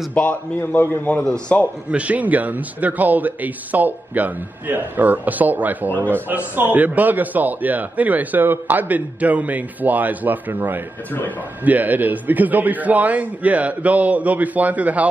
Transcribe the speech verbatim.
bought me and Logan one of those assault machine guns. They're called a salt gun. Yeah. Or assault rifle bug or what? Assault yeah, bug assault, yeah. Anyway, so I've been doming flies left and right. It's really fun. Yeah, it is. Because they'll be flying, house. yeah, they'll they'll be flying through the house.